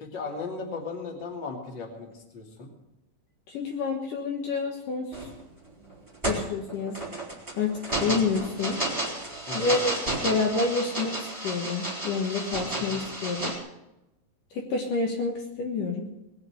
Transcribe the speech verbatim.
Peki annenle babanı neden vampir yapmak istiyorsun? Çünkü vampir olunca sonsuz yaşıyorsun ya. Artık ölmüyorsun. Ve beraber yaşamak istiyorum. Yanımda kalmak istiyorum. Tek başıma yaşamak istemiyorum.